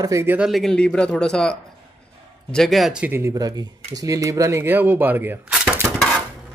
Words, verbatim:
फेंक दिया था, लेकिन लीब्रा थोड़ा सा जगह अच्छी थी लीब्रा की, इसलिए लीब्रा नहीं गया, वो बाहर गया।